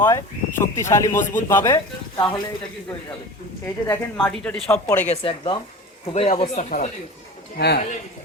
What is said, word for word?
হয় শক্তিশালী মজবুতভাবে, তাহলে এটা কিন্তু হয়ে যাবে। এই যে দেখেন মাটি টাটি সব পড়ে গেছে একদম, খুবই অবস্থা খারাপ। হ্যাঁ